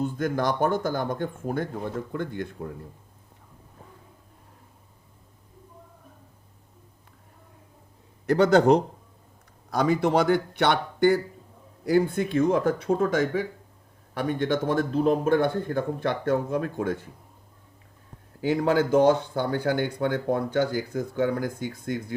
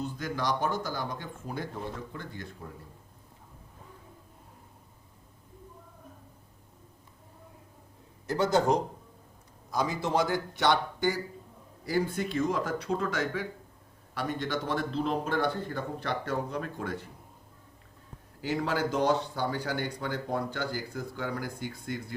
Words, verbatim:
বুঝতে না পারো তাহলে আমাকে ফোনে যোগাযোগ করে জিজ্ঞেস করে নিও। এবার দেখো আমি তোমাদের চারটে এমসিকিউ অর্থাৎ ছোট টাইপের, আমি যেটা তোমাদের দু নম্বরের আছে সেরকম চারটে অঙ্ক আমি করেছি। এন মানে দশ, সামেশন এক্স মানে পঞ্চাশ, এক্স স্কোয়ার মানে সিক্স সিক্স